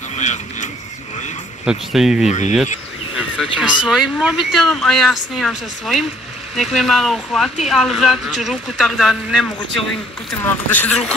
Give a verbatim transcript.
Sad ćete i vi vidjeti. Sa svojim mobitelom, a ja snimam sa svojim. Nek me malo uhvati, ali vratit ću ruku tako da ne mogu cijelu putem ovako držati ruku.